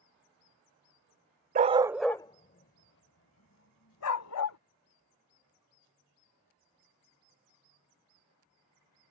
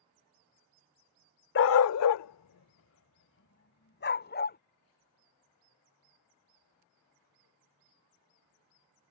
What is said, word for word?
(no speech)